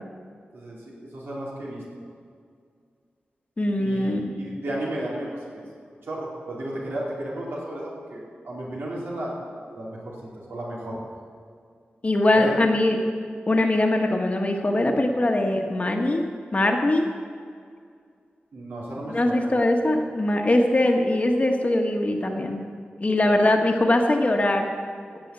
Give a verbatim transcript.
Entonces, sí, esos son los que he visto. Y, Mm, y de anime, de anime, pues sí, he visto un chorro. Pues digo, te quería, te quería preguntar sobre eso porque, a mi opinión, esa es la, la mejor cita, o la mejor. Igual a Pero, mí una amiga me recomendó, me dijo, ve la película de Manny, Marnie. no, eso no me ¿No has visto suena. esa? Ma- Es de, y es de Estudio Ghibli también. Y la verdad me dijo, vas a llorar.